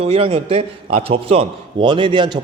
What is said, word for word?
일 학년 때 아 접선 원에 대한 접